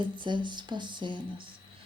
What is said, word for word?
Це спаси нас.